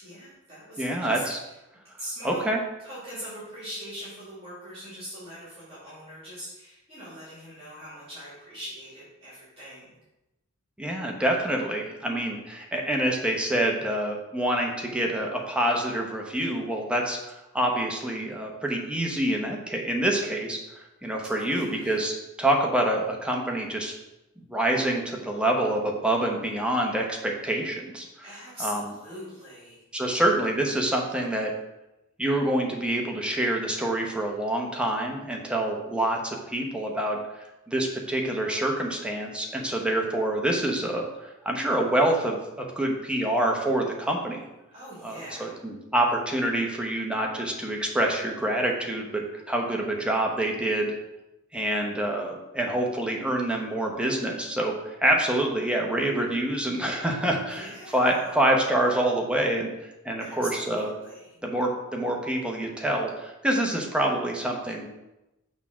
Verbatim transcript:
Yeah, that's okay. Yeah, definitely. I mean, a- and as they said, uh, wanting to get a, a positive review, well, that's obviously uh, pretty easy in that case. In this case, you know, for you, because talk about a, a company just rising to the level of above and beyond expectations. Um, so certainly, this is something that you're going to be able to share the story for a long time and tell lots of people about this particular circumstance. And so therefore this is a, I'm sure, a wealth of of good P R for the company. Uh, so it's an opportunity for you not just to express your gratitude, but how good of a job they did, and uh, and hopefully earn them more business. So absolutely, yeah, rave reviews and five five stars all the way. And and of course, uh, the more the more people you tell, because this is probably something